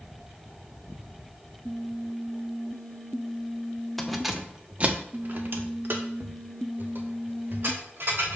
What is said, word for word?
(no speech)